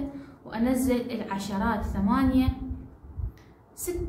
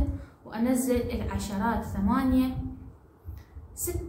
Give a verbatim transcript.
وأنزل العشرات ثمانية ستة